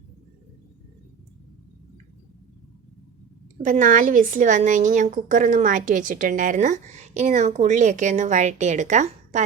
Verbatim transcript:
അപ്പം നാല് വിസിൽ വന്നു കഴിഞ്ഞ് ഞാൻ കുക്കറൊന്ന് മാറ്റി വെച്ചിട്ടുണ്ടായിരുന്നു. ഇനി നമുക്ക് ഉള്ളിയൊക്കെ ഒന്ന് വഴട്ടിയെടുക്കാം.